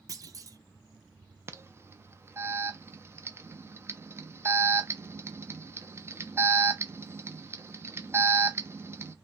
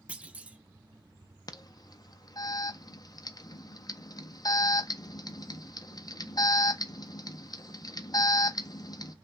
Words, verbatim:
(no speech)